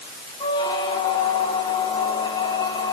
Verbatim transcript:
(no speech)